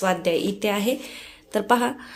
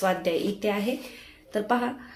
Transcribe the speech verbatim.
स्वाध्याय इथे आहे. तर पहा,